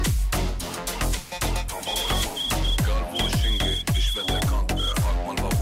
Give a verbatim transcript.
(no speech)